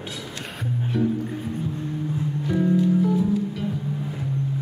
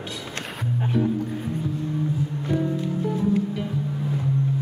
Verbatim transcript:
(no speech)